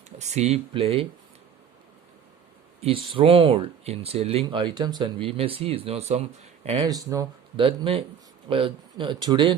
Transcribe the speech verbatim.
C play its role in selling items, and we may see, you know, some ads, you know, that may uh, today